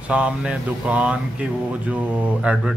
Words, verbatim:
सामने दुकान की वो जो एडवर्ट